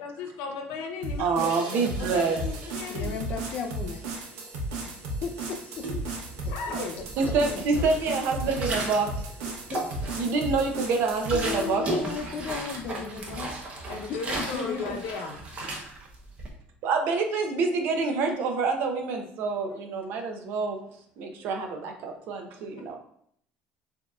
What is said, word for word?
Oh, different. Jangan tapi aku ni. Instead, instead be a husband in a box. You didn't know you could get a husband in a box? Well, Benito is busy getting hurt over other women, so, you know, might as well make sure I have a backup plan too, you know.